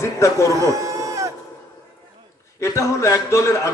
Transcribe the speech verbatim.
চিন্তা করব। এটা হলো এক দলের